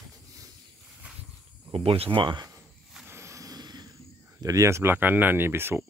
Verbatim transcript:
Kebun semak. Jadi yang sebelah kanan ni besok